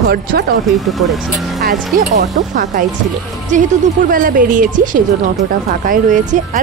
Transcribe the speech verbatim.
ঝটঝট auto একটু করেছি। আজকে অটো ফাঁকাই ছিল, যেহেতু দুপুরবেলা বেরিয়েছি সেজন্য অটোটা ফাঁকাই রয়েছে। আর